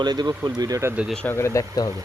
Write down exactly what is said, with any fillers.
বলে দেব, ফুল ভিডিওটা ধৈর্য সহকারে দেখতে হবে।